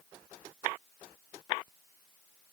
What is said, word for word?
(no speech)